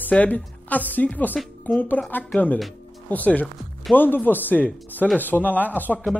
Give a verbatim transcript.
recebe assim que você compra a câmera. Ou seja, quando você seleciona lá, a sua câmera